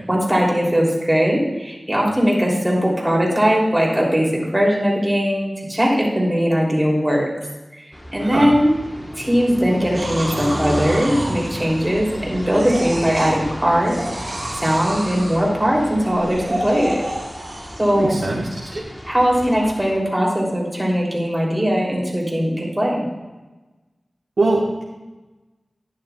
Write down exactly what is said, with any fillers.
Once the idea feels good, you often make a simple prototype, like a basic version of the game, to check if the main idea works. And Huh. then teams then get opinions from others, make changes, and build the game by adding art, sound, and more parts until others can play it. Makes So, sense. how else can I explain the process of turning a game idea into a game you can play? Well,